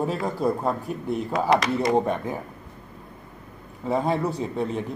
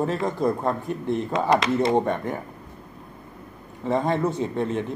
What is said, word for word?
วันนี้ก็เกิดความคิดดีก็อัดวิดีโอแบบนี้แล้วให้ลูกศิษย์ไปเรียนที่